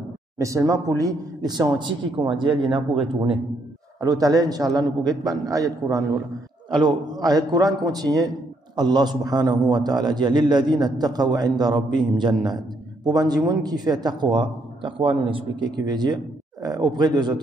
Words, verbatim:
Mais seulement pour lui, les sentis qui, comment dire, il y en a pour retourner. Alors, tout à l'heure, Inch'Allah, nous pouvons ban ayat Coran. Alors, ayat Coran continue. Allah subhanahu wa ta'ala dit Lilladhina attaqaw 'inda rabbihim jannat. Pour les gens qui font taqwa, taqwa nous expliquer qui veut dire euh, auprès de eux